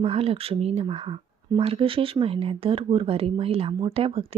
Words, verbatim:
महालक्ष्मी नमः. मार्गशीर्ष महिन्यात दर गुरुवारी महिला मोठ्या भक्ती